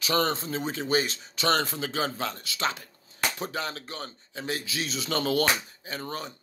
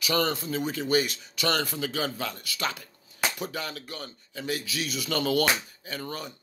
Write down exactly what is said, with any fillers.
Turn from the wicked ways. Turn from the gun violence. Stop it. Put down the gun and make Jesus number one and run.